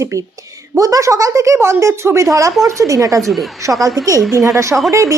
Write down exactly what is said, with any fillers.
বুধবার সকাল থেকেই বন্ধের ছবি ধরা পড়ছে দিনহাটা জুড়ে। সকাল থেকেই দিনহাটা শহরের